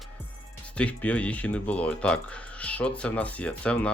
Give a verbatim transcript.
З тих пір їх і не було. Так, що це в нас є? Це в нас